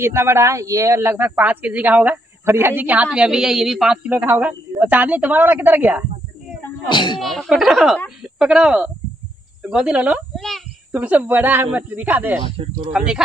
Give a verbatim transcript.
कितना बड़ा है? ये लगभग पाँच के जी का होगा। फरिया जी के हाथ में अभी है, ये भी पाँच किलो का होगा। और चांदनी तुम्हारा वाला किधर गया? पकड़ो पकड़ो, गोदी लो लो। तुमसे बड़ा है मछली, दिखा दे, हम दिखा